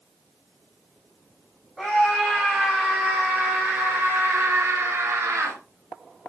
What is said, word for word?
(no speech)